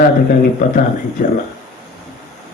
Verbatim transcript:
कहीं पता नहीं चला।